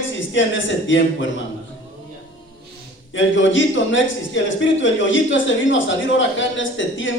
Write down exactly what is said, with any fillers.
existía en ese tiempo, hermano. El yoyito no existía. El espíritu del yoyito ese vino a salir ahora acá en este tiempo.